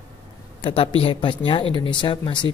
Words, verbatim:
Tetapi hebatnya Indonesia masih